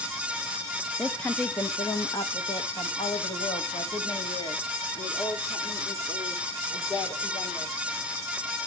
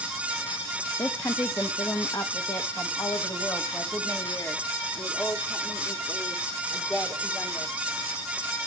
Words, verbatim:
This country's been filling up with it from all over the world for a good many years, and the old technique is a dead jungle.